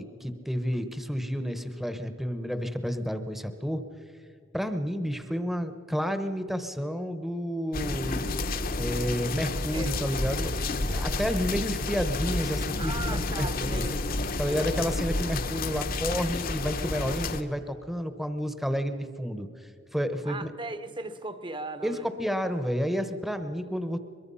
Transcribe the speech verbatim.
que teve, que surgiu nesse Flash, né? Primeira vez que apresentaram com esse ator, pra mim, bicho, foi uma clara imitação do é, Mercúrio, tá ligado? Até as mesmas piadinhas, assim, que, tá ligado? Aquela cena que o Mercúrio lá corre e vai em câmera lenta, ele vai tocando com a música alegre de fundo. Foi, foi... Até isso eles copiaram. Eles copiaram, velho. Aí, assim, pra mim, quando vou